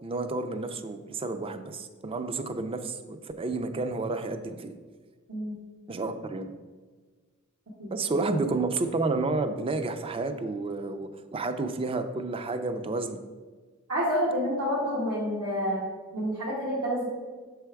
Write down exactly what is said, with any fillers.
ان هو يطور من نفسه لسبب واحد بس، يكون عنده ثقة بالنفس في اي مكان هو رايح يقدم فيه، مش اكتر يعني. بس والواحد بيكون مبسوط طبعا ان هو ناجح في حياته و- وحياته فيها كل حاجة متوازنة. عايزه اقول لك ان انت برضو من من الحاجات اللي انت لازم